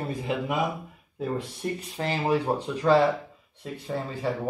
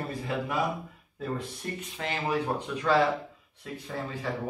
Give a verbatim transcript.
Families had none. There were six families. What's a trap? Six families had one.